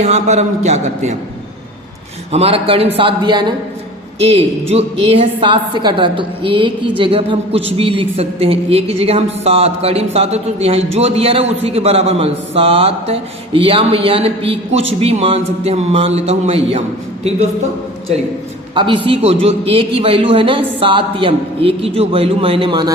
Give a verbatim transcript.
यहाँ पर हम क्या करते हैं, हमारा कर्णिम सात दिया है ना, ए जो ए है सात से कट रहा है, तो ए की जगह पर हम कुछ भी लिख सकते हैं। ए की जगह हम सात, कर्णिम सात है तो यहाँ जो दिया रहा उसी के बराबर मान, सात यम यन पी कुछ भी मान सकते हैं। हम मान लेता हूं मैं यम। ठीक दोस्तों, चलिए अब इसी को जो ए की वैल्यू है ना सात यम, ए की जो वैल्यू मैंने माना